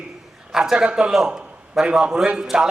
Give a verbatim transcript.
అర్చకత్వంలో మరి మా పురోహితులు చాలా